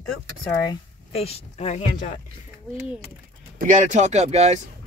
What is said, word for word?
Oops, sorry. Face, or hand shot. Weird. You gotta talk up, guys.